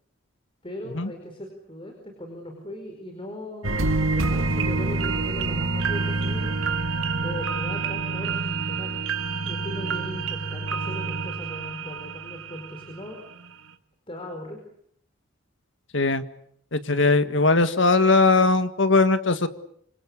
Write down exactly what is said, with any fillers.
pero Ujú. hay que ser prudentes cuando uno fue y, y no acelerar el teléfono lo más rápido posible o jugar tantas horas sin parar. Yo opino que es importante hacer otras cosas de vez en cuando también, porque si no, te va a aburrir. Sí, de hecho, que igual eso habla un poco de nuestra sociedad